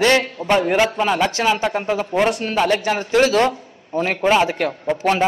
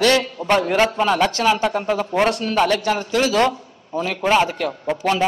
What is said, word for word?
ಅದೇ ಒಬ್ಬ ವೀರತ್ವನ ಲಕ್ಷಣ ಅಂತಕ್ಕಂಥದ್ದು ಪೋರಸ್ನಿಂದ ಅಲೆಕ್ಸಾಂಡರ್ ತಿಳಿದು ಅವನಿಗೆ ಕೂಡ ಅದಕ್ಕೆ ಒಪ್ಕೊಂಡ.